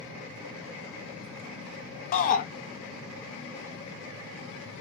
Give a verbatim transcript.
Ah!